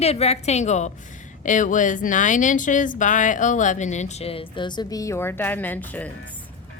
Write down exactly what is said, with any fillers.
rectangle. It was nine inches by eleven inches. Those would be your dimensions.